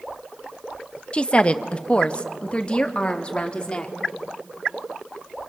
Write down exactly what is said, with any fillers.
She said it, of course, with her dear arms round his neck.